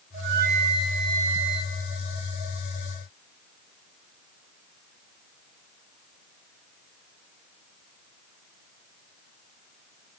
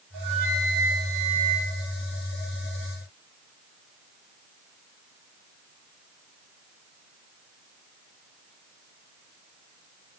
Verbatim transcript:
(no speech)